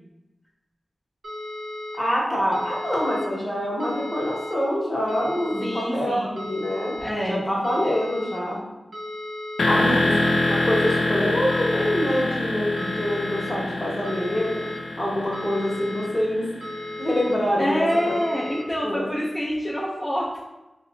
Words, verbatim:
Ah, tá. Ah, não, mas aí já é uma recordação já no, no Sim, papel sim. ali, né? Já É. tá valendo já. Ah, mas uma coisa super legal também, né, de lem de aniversário de casamento, alguma coisa assim, vocês relembrarem dessa. É, então, foi por isso que a gente tirou foto.